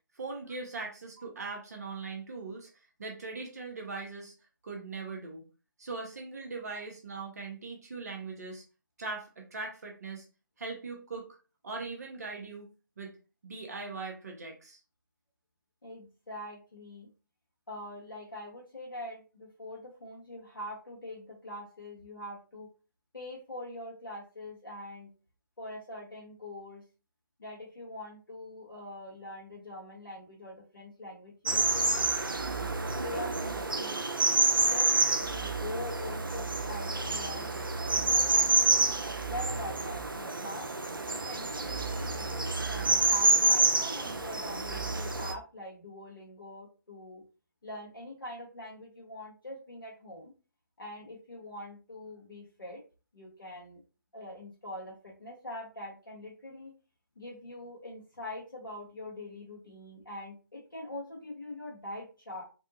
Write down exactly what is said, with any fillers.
Phone gives access to apps and online tools that traditional devices could never do. So a single device now can teach you languages, traf- track fitness, help you cook, or even guide you with D I Y projects. Exactly. Uh, like I would say that before the phones, you have to take the classes, you have to pay for your classes and for a certain course. That if you want to uh, learn the German language or the French language, you literally pay a money to just go courses and to learn those things and to learn about that. But now anything you just uh, have your iPhone and you are downloading the app like Duolingo to learn any kind of language you want just being at home. And if you want to be fit, you can uh, install the fitness app that can literally give you insights about your daily routine, and it can also give you your diet chart.